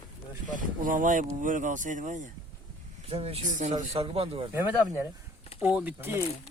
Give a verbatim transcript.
Ulan var ya bu böyle kalsaydı var ya. Sen de şey sargı bandı vardı. Mehmet abi nerede? O bitti.